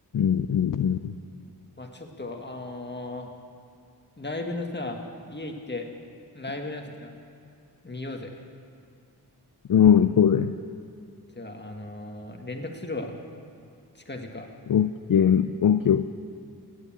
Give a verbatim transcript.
うんうんまあちょっと、あのーライブのさ、家行って、ライブのやつさ、見ようぜ。うん。うん、そうだね。じゃあ、あのー連絡するわ。近々。オッケー、オッケー、